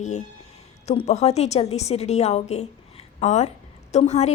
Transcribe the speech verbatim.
तुम बहुत ही जल्दी शिरडी आओगे और तुम्हारे